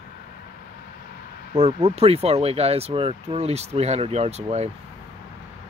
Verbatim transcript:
We're, we're pretty far away, guys. We're, we're at least three hundred yards away.